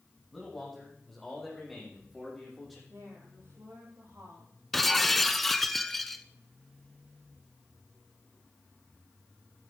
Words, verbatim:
Little Walter was all that remained of four beautiful children. There, on the floor of the hall.